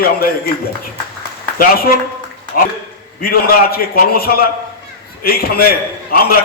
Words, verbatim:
আমরা এগিয়ে যাচ্ছি। তা আসুন বীররা আজকে কর্মশালা, এইখানে আমরা